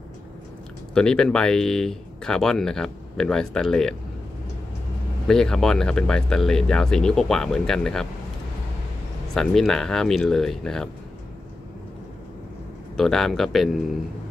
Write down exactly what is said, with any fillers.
ตัวนี้เป็นใบคาร์บอนนะครับเป็นใบสแตนเลสไม่ใช่คาร์บอนนะครับเป็นใบสแตนเลสยาวสี่นิ้วกว่าเหมือนกันนะครับสันมีดหนาห้ามิลเลยนะครับตัวด้ามก็เป็น